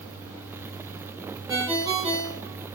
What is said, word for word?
(no speech)